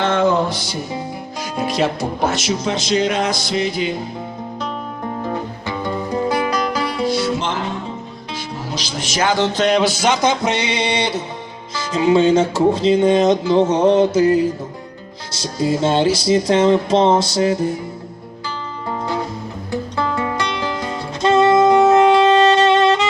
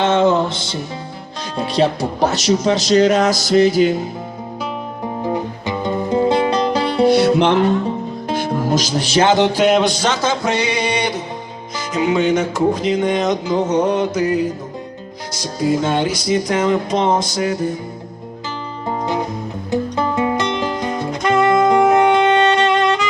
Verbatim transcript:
осінь, як я побачив перший раз свій дім. Мам, можна я до тебе завтра прийду, і ми на кухні не одну годину собі на різні теми посидим.